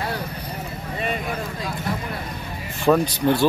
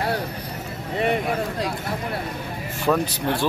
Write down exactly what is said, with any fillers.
friends మీరు